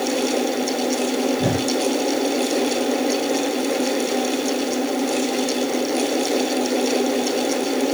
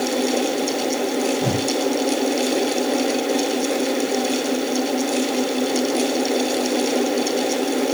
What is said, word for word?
(no speech)